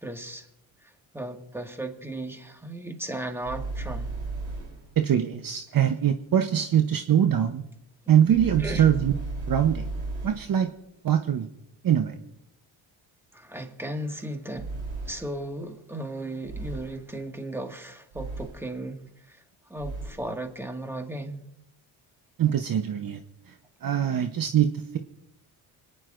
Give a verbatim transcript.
Press uh, perfectly. It's an art form. It really is, and it forces you to slow down and really observe your surrounding, much like pottery in a way. I can see that. So uh, you're thinking of, of booking up for a camera again. I'm considering it. I just need to fix